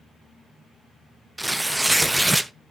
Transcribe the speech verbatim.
(no speech)